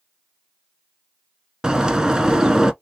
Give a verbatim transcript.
(no speech)